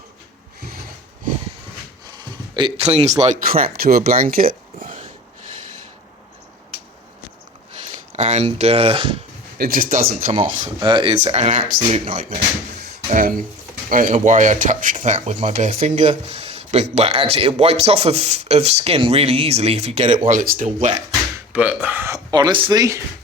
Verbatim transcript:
It clings like crap to a blanket. And uh, it just doesn't come off. Uh, it's an absolute nightmare. Um, I don't know why I touched that with my bare finger. But, well, actually, it wipes off of, of skin really easily if you get it while it's still wet. But honestly,